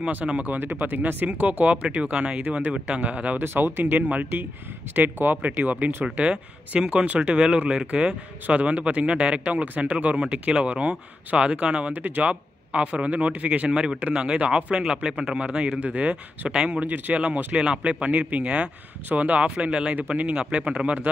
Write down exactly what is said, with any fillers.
மாதம் நமக்கு வந்துட்டு பார்த்திங்கன்னா சிம்கோ கோஆப்ரேட்டிவ்க்கான இது வந்து விட்டாங்க. அதாவது south Indian multi state cooperative அப்படின்னு சொல்லிட்டு சிம்கோன்னு சொல்லிட்டு வேலூரில் இருக்குது. ஸோ அது வந்து பார்த்திங்கன்னா டைரெக்டாக உங்களுக்கு சென்ட்ரல் கவர்மெண்ட்டுக்கு கீழே வரும். ஸோ அதுக்கான வந்துட்டு ஜாப் ஆஃபர் வந்து நோட்டிஃபிகேஷன் மாதிரி விட்டுருந்தாங்க. இது ஆஃப்லைனில் அப்ளை பண்ணுற மாதிரி தான் இருந்தது. ஸோ டைம் முடிஞ்சிருச்சு, எல்லாம் மோஸ்ட்லி எல்லாம் அப்ளை பண்ணியிருப்பீங்க. ஸோ வந்து ஆஃப்லைனில் எல்லாம் இது பண்ணி நீங்கள் அப்ளை பண்ணுற மாதிரி இருந்தால்